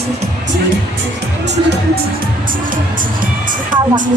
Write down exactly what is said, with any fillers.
ข้าวผัด